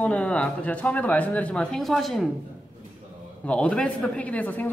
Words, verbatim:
이거는 아까 제가 처음에도 말씀드렸지만 생소하신 어드밴스드 팩에 대해서 생소